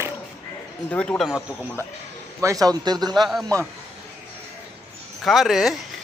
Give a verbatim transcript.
இந்த வீட்டு கூட நான் தூக்க முடியல, வயசாகும் தெரியுதுங்களா? ஆமாம். காரு